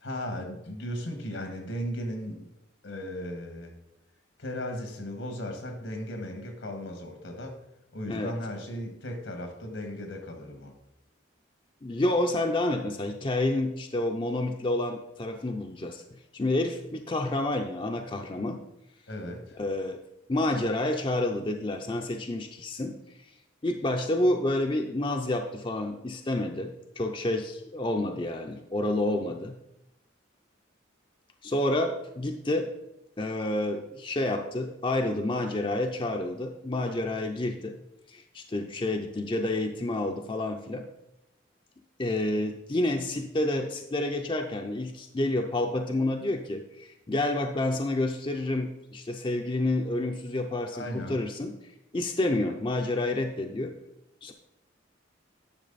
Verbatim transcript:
Ha, diyorsun ki yani dengenin eee, terazisini bozarsak denge menge kalmaz ortada. O yüzden Evet. her şey tek tarafta dengede kalır mı? Yo, sen devam et mesela, hikayenin işte o monomitli olan tarafını bulacağız. Şimdi herif bir kahraman ya, ana kahraman. Evet. Ee, Maceraya çağrıldı, dediler sen seçilmiş kişisin. İlk başta bu böyle bir naz yaptı falan, istemedi. Çok şey olmadı yani, oralı olmadı. Sonra gitti, eee, şey yaptı, ayrıldı, maceraya çağrıldı. Maceraya girdi. İşte şeye gitti, Jedi eğitimi aldı falan filan. Eee, yine Sith'te de Sith'lere geçerken de ilk geliyor Palpatine, buna diyor ki gel bak ben sana gösteririm, işte sevgilini ölümsüz yaparsın, Aynen. kurtarırsın. İstemiyor, macerayı reddediyor.